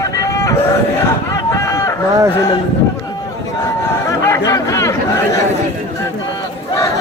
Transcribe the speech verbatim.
Nah, sini.